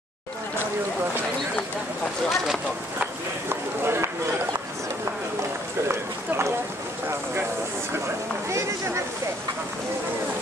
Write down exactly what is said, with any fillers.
メールじゃなくて。